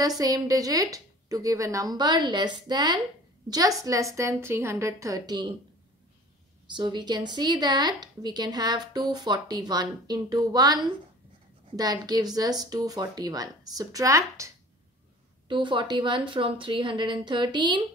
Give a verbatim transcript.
the same digit to give a number less than, just less than three hundred thirteen. So we can see that we can have two hundred forty-one into one, that gives us two hundred forty-one. Subtract two hundred forty-one from three hundred thirteen,